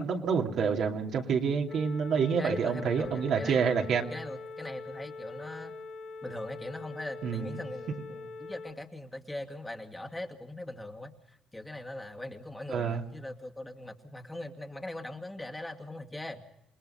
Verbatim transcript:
nó nó buồn cười mà trong khi cái cái nó, nó ý nghĩa vậy, cái thì tôi ông thấy bình thấy thường ông nha, nghĩ là cái chê hay này là khen? cái tôi cái này tôi thấy kiểu nó bình thường ấy, kiểu nó không phải là Ừ. tự nhiên sao người- ý là cái cả khi người ta chê cái bài này dở thế tôi cũng thấy bình thường luôn ấy, kiểu cái này nó là quan điểm của mỗi người mà, Ờ, chứ là tôi có mà mà không mà cái này quan trọng vấn đề đây là tôi không hề chê,